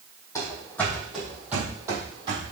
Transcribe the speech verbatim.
(no speech)